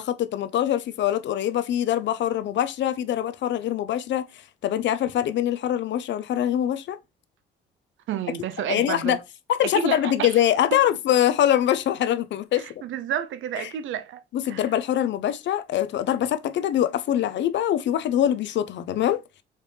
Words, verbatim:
خط التمنتاشر، في فاولات قريبة، في ضربة حرة مباشرة، في ضربات حرة غير مباشرة. طب انت عارفة الفرق بين الحرة المباشرة والحرة الغير مباشرة؟ مم، اكيد ده طبعا. سؤال يعني واحدة برضو. واحدة مش اكيد عارفة ضربة لا. الجزاء هتعرف حرة مباشرة وحرة غير مباشرة؟ بالظبط كده، اكيد لا. بصي الضربة الحرة المباشرة آه، تبقى ضربة ثابتة كده، بيوقفوا اللعيبة وفي واحد هو اللي بيشوطها، تمام.